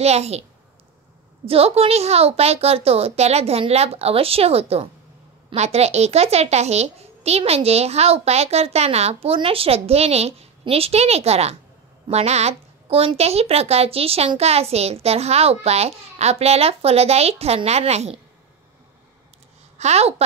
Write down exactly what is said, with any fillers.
आहे. जो कोणी हा उपाय करतो त्याला धनलाभ अवश्य होतो. मात्र एकच अट आहे, ती म्हणजे हा उपाय करताना पूर्ण श्रद्धेने निष्ठेने करा. मनात कोणत्याही प्रकारची शंका असेल तर हा उपाय आपल्याला फलदायी ठरणार नाही. हा उपाय